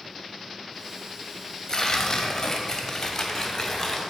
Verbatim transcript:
(no speech)